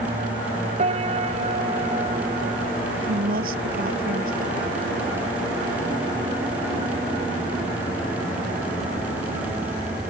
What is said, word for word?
Miss Catherine's dog.